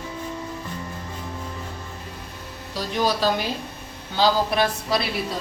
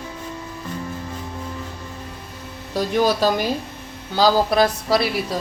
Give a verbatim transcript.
તો જુઓ તમે માવો ક્રશ કરી લીધો